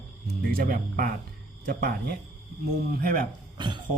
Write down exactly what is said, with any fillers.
หรือจะแบบปาดจะปาดเงี้ยมุมให้แบบโค้